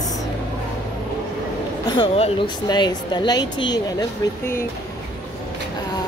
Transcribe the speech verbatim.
What looks nice, the lighting and everything. Uh,